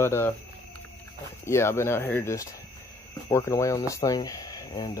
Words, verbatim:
But uh, yeah, I've been out here just working away on this thing, and